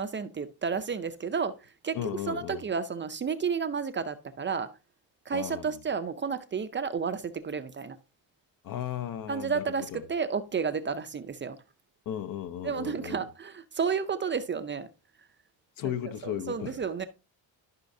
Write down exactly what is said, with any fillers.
ませんって言ったらしいんですけど、結うん局そのうんうん。時はその締め切りが間近だったから、会社としあてはもう来なくていいから終わらせてくれみたいなあ、感ああ、じだったなるほど。らしくて オーケー が出たらしいんですよ。うんうんうでもなんんうんうん。かそういうことですよね。なんかそういうこと、そういうこと。そうそうですよね。